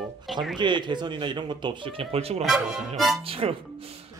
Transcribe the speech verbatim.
관계 개선이나 이런 것도 없이 그냥 벌칙으로 하는 거거든요. 지금